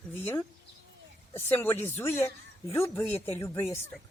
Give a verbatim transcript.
Він символізує любити любисток.